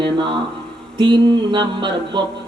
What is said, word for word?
না। তিন নাম্বার